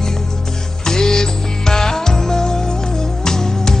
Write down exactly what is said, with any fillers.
(no speech)